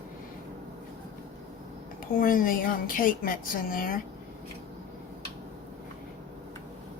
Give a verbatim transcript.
pouring the um, cake mix in there.